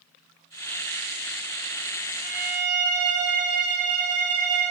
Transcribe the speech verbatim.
(no speech)